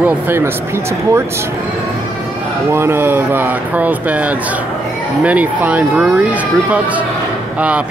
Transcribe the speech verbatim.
World famous Pizza Ports, one of uh, Carlsbad's many fine breweries, brew pubs. Uh,